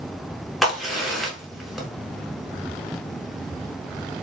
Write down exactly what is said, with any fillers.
(no speech)